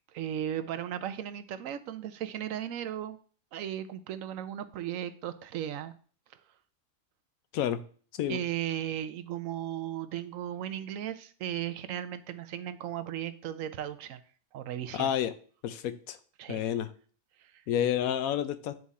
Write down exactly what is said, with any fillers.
eh, para una página en internet donde se genera dinero, eh, cumpliendo con algunos proyectos, tareas. Claro, sí, po. Eh, y como tengo buen inglés, eh, generalmente me asignan como a proyectos de traducción o revisión. Ah, ya, perfecto. Sí. Buena. Y ahí a- ahora te estás